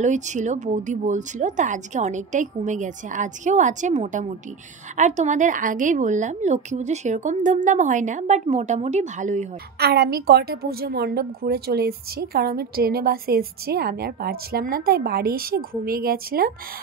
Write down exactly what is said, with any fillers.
ভালোই ছিল, বৌদি বলছিল। তো আজকে অনেকটাই কমে গেছে, আজকেও আছে মোটামুটি। আর তোমাদের আগেই বললাম লক্ষ্মী পুজো সেরকম ধুমধাম হয় না, বাট মোটামুটি ভালোই হয়। আর আমি কটা পুজো মণ্ডপ ঘুরে চলে এসেছি, কারণ আমি ট্রেনে বাসে এসেছি, আমি আর পারছিলাম না, তাই বাড়ি এসে ঘুমিয়ে গেছিলাম।